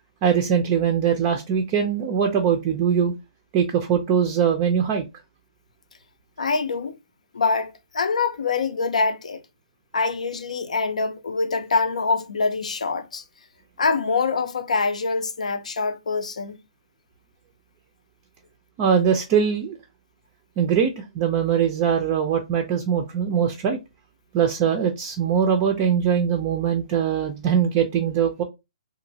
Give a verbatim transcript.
I recently went there last weekend. What about you? Do you take uh, photos uh, when you hike? I do, but I'm not very good at it. I usually end up with a ton of blurry shots. I'm more of a casual snapshot person. Uh, they're still great. The memories are uh, what matters most, most right? Plus, uh, it's more about enjoying the moment uh, than getting the